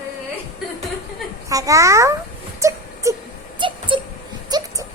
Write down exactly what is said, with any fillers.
খাগাও চিক চিক চিক চিক চিক চিক